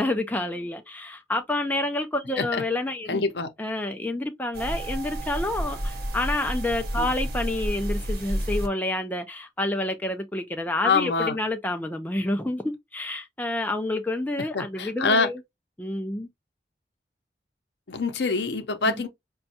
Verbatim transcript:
அது காலையில. அப்ப நேரங்கள் கொஞ்சம் வெள்ளன எந் கண்டிப்பா. அ எந்திரிப்பாங்க. எந்திரிச்சாலும் ஆனா அந்த காலை பணி எந்திரிச்சு செ செய்வோம் இல்லையா? அந்த பல்லு வெளக்குறது, குளிக்கிறது. அது ஆமா. எப்படினாலும் தாமதமாயிடும். அ அவங்களுக்கு வந்து அந்த ஆனா விடுமுறை ம். ம். சரி. இப்ப ம். பார்த்தீங்